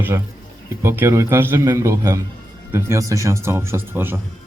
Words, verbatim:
I pokieruj każdym mym ruchem, gdy wzniosę się z tą przestworze.